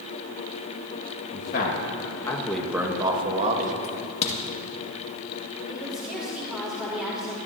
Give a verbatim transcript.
In fact, I believe burns off a lot.